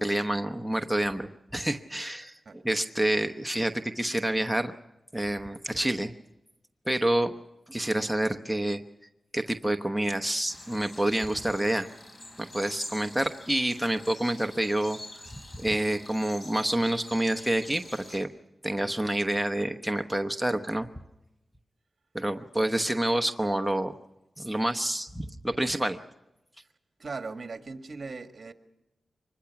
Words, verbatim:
que le llaman muerto de hambre. Este, fíjate que quisiera viajar eh, a Chile, pero quisiera saber qué, qué tipo de comidas me podrían gustar de allá. ¿Me puedes comentar? Y también puedo comentarte yo eh, como más o menos comidas que hay aquí para que tengas una idea de qué me puede gustar o qué no. Pero puedes decirme vos como lo, lo más, lo principal. Claro, mira, aquí en Chile eh,